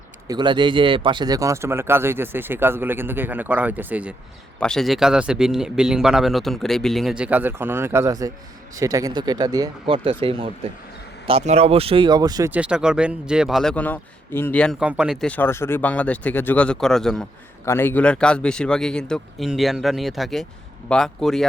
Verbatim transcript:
এগুলা দিয়ে যে পাশে যে কনস্টেবলের কাজ হইতেছে সেই কাজগুলো কিন্তু এখানে করা হইতেছে। এই যে পাশে যে কাজ আছে বিল্ডিং বানাবে নতুন করে, এই বিল্ডিংয়ের যে কাজের খননের কাজ আছে সেটা কিন্তু এটা দিয়ে করতেছে এই মুহূর্তে। তা আপনারা অবশ্যই অবশ্যই চেষ্টা করবেন যে ভালো কোনো ইন্ডিয়ান কোম্পানিতে সরাসরি বাংলাদেশ থেকে যোগাযোগ করার জন্য, কারণ এইগুলোর কাজ বেশিরভাগই কিন্তু ইন্ডিয়ানরা নিয়ে থাকে বা কোরিয়া